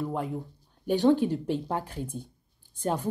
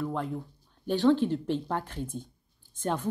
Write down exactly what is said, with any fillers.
loyaux. Les gens qui ne payent pas crédit, c'est à vous